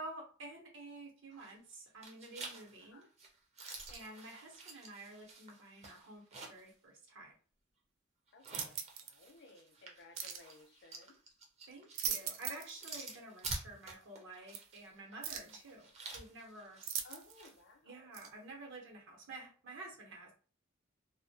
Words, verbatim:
So in a few months, I'm going to be moving, and my husband and I are looking at buying our home for the very first time. That's exciting. Congratulations. Thank you. I've actually been a renter my whole life, and my mother too. We've never. Oh, wow. Yeah, I've never lived in a house. My my husband has.